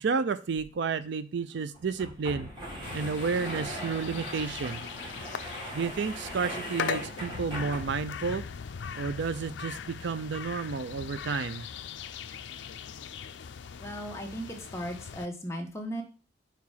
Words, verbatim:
Geography quietly teaches discipline and awareness through limitation. Do you think scarcity makes people more mindful, or does it just become the normal over time? Well, I think it starts as mindfulness.